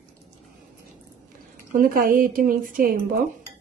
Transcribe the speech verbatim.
ഒന്ന് കൈയിട്ട് മിക്സ് ചെയ്യുമ്പോൾ